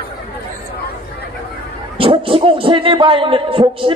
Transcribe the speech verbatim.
족시공신이 봐 있는 족시